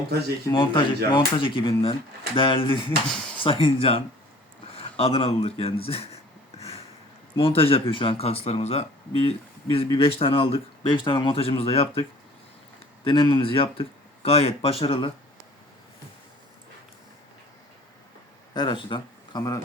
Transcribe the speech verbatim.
Montaj ekibinden, montaj, montaj ekibinden değerli Sayın Can, Adanalıdır kendisi. Montaj yapıyor şu an kaslarımıza. Bir, biz bir beş tane aldık. beş tane montajımızı da yaptık. Denememizi yaptık. Gayet başarılı. Her açıdan kamera